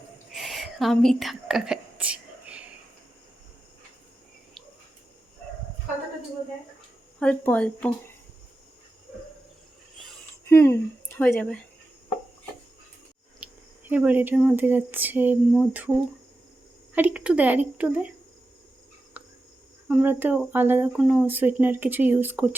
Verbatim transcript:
আমি ধাক্কা খাচ্ছি। অল্প অল্প হুম হয়ে যাবে। এবার এটার মধ্যে যাচ্ছে মধু, আর একটু দে আর একটু দে। আমরা তো আলাদা কোনো সুইটনার কিছু ইউজ করছি